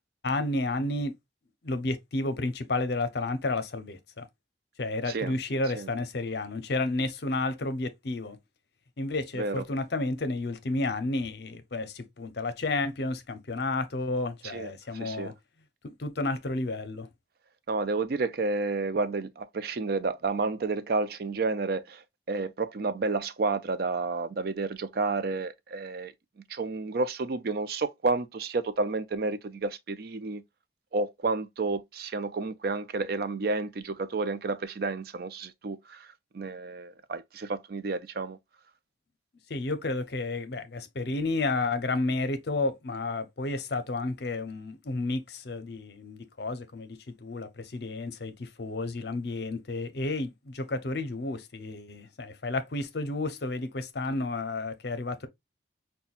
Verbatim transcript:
anni e anni l'obiettivo principale dell'Atalanta era la salvezza, cioè era sì, riuscire a sì. restare in Serie A, non c'era nessun altro obiettivo. Invece Vero. fortunatamente negli ultimi anni beh, si punta alla Champions, campionato, cioè sì, siamo sì, sì. t- tutto un altro livello. No, ma devo dire che, guarda, il- a prescindere da, da amante del calcio in genere, è proprio una bella squadra da, da vedere giocare. eh, c'ho un grosso dubbio, non so quanto sia totalmente merito di Gasperini o quanto siano comunque anche e l'ambiente, i giocatori, anche la presidenza. Non so se tu ne hai- ti sei fatto un'idea, diciamo. Sì, io credo che beh, Gasperini ha gran merito, ma poi è stato anche un, un mix di, di cose, come dici tu, la presidenza, i tifosi, l'ambiente e i giocatori giusti. Sai, fai l'acquisto giusto, vedi quest'anno eh, che è arrivato